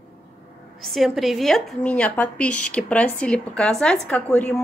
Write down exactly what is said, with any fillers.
Всем привет! Меня подписчики просили показать, какой ремонт